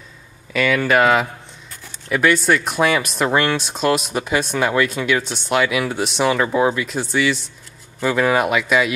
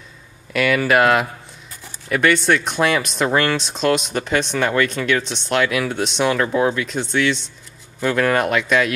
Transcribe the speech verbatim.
and uh, it basically clamps the rings close to the piston. That way you can get it to slide into the cylinder bore, because these moving it out like that, you